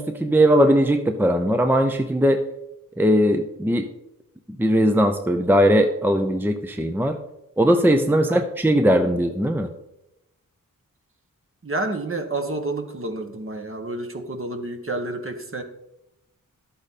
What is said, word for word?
müstakil bir ev alabilecek de paran var ama aynı şekilde e, bir bir rezidans, böyle bir daire alabilecek de şeyin var. Oda sayısında mesela küçüğe giderdim diyordun değil mi? Yani yine az odalı kullanırdım ben ya. Böyle çok odalı büyük yerleri pek se